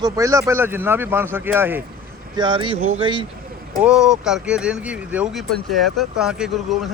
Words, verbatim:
ਤੋਂ ਪਹਿਲਾਂ ਪਹਿਲਾਂ ਜਿੰਨਾ ਵੀ ਬਣ ਸਕਿਆ ਇਹ ਤਿਆਰੀ ਹੋ ਗਈ ਉਹ ਕਰਕੇ ਦੇਣਗੀ ਦੇਊਗੀ ਪੰਚਾਇਤ ਤਾਂ ਕਿ ਗੁਰੂ ਗੋਬਿੰਦ